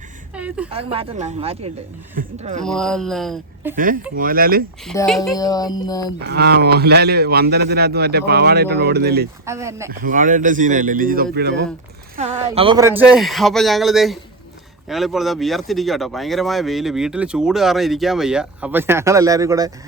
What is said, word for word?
മോഹൻലാല് ആ മോഹൻലാല് വന്ദനത്തിനകത്ത് മറ്റേ പാവാടായിട്ട് ഓടുന്നില്ലേ, പാവാടായിട്ട് സീനല്ലേ ലീ തൊപ്പിയിടപ്പോ. അപ്പൊ ഫ്രണ്ട്സേ, അപ്പൊ ഞങ്ങളിതേ ഞങ്ങളിപ്പോൾ ഇതാ വിയർത്തിരിക്കുക കേട്ടോ, ഭയങ്കരമായ വെയിൽ, വീട്ടിൽ ചൂട് കാരണം ഇരിക്കാൻ വയ്യ. അപ്പൊ ഞങ്ങളെല്ലാരും കൂടെ